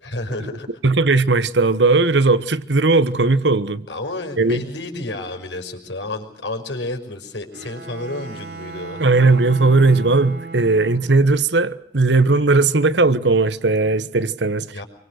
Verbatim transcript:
Minnesota beş maçta aldı abi. Biraz absürt bir durum oldu. Komik oldu. Ama Yani belliydi ya Minnesota. An- Anthony Edwards se- senin favori oyuncun muydu o? aynen benim favori oyuncum abi. Ee, Anthony Edwards'la LeBron'un arasında kaldık o maçta ya ister istemez. Ya